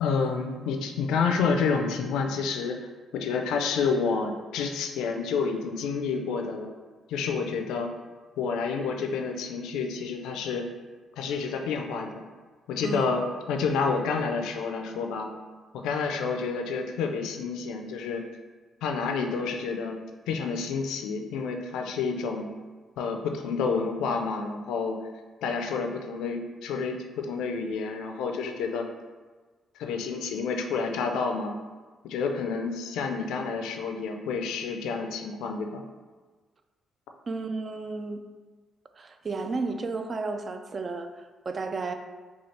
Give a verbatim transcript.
嗯，你你刚刚说的这种情况，其实我觉得它是我之前就已经经历过的了。就是我觉得我来英国这边的情绪，其实它是它是一直在变化的。我记得，那就拿我刚来的时候来说吧，我刚来的时候觉得这个特别新鲜，就是它哪里都是觉得非常的新奇，因为它是一种呃不同的文化嘛，然后大家说着不同的说着不同的语言，然后就是觉得特别新奇，因为初来乍到嘛。我觉得可能像你刚来的时候也会是这样的情况，对吧？嗯，呀，那你这个话让我想起了我大概